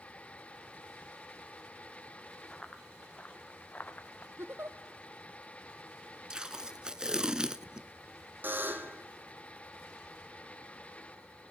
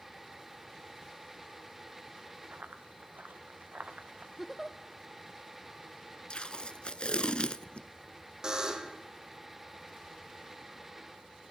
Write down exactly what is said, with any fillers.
(no speech)